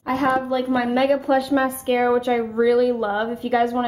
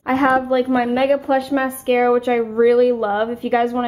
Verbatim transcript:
I have like my Mega Plush mascara, which I really love. If you guys want